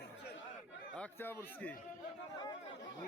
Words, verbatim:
Oktyabrski.